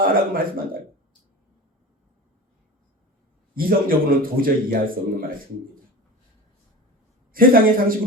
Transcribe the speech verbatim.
라고 말씀한다. 이성적으로는 도저히 이해할 수 없는 말씀입니다. 세상의 상식으로